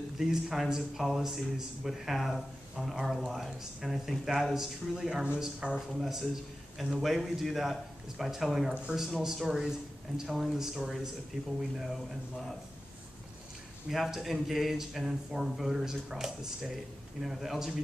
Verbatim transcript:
these kinds of policies would have on our lives. And I think that is truly our most powerful message. And the way we do that is by telling our personal stories and telling the stories of people we know and love. We have to engage and inform voters across the state. You know, the L G B T